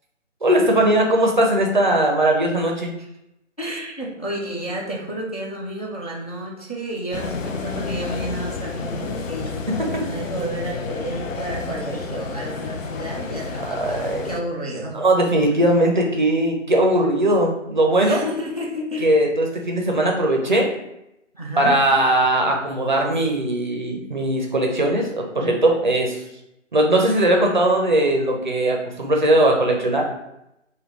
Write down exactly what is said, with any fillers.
Hola Estefanía, ¿cómo estás en esta maravillosa noche? Oye, ya te juro que es domingo por la noche y yo estoy pensando que ya mañana va a ser lunes y tengo que volver al colegio, al colegio, a la universidad y a trabajar. Qué aburrido. No, definitivamente qué, qué aburrido. Lo bueno que todo este fin de semana aproveché Ajá. para acomodar mi, mis colecciones. Por cierto, es, no, no sé si te había contado de lo que acostumbro hacer a coleccionar.